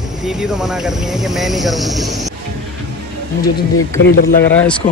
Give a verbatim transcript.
दीदी तो मना कर रही है कि मैं नहीं करूँगी। मुझे तो देख कर ही डर लग रहा है इसको।